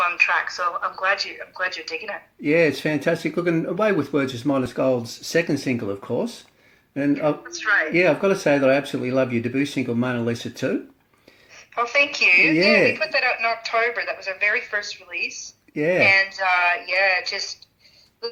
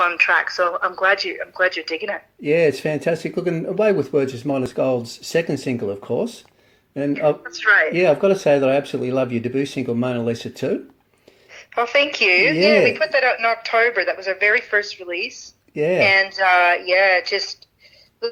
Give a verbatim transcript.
fun track. So I'm glad you I'm glad you're digging it. Yeah, it's fantastic. Look, and Away with Words is Midas Gold's second single, of course. And yeah, that's right. Yeah, I've got to say that I absolutely love your debut single, Mona Lisa, too. Oh, thank you. Yeah. yeah, we put that out in October. That was our very first release. Yeah. And, uh, yeah, just